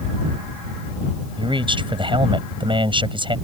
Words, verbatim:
He reached for the helmet. The man shook his head.